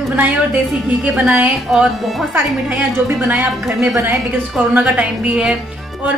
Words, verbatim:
बनाए और देसी घी के बनाए और बहुत सारी मिठाइयाँ जो भी बनाए आप घर में बनाए, बिकॉज कोरोना का टाइम भी है और